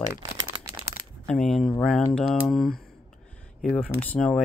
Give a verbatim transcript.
like, I mean, random. You go from Snow White